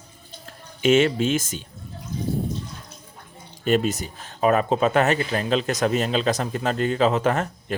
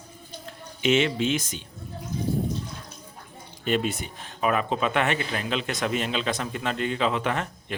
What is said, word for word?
A B C, A B C. और आपको पता है कि ट्रायंगल के सभी एंगल का सम कितना डिग्री का होता है?